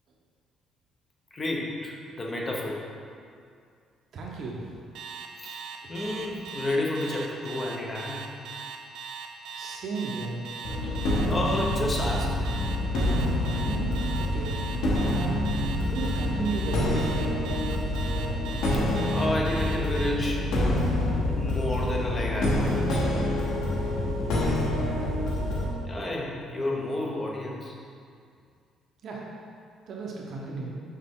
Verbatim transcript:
Great, the metaphor. Hmm, ready for the chapter two anytime. Uh, just ask. Uh, I think I can manage more than like I have. Yeah, you're more audience. Yeah, tell us to continue.